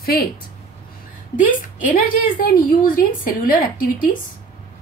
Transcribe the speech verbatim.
fate. This energy is then used in cellular activities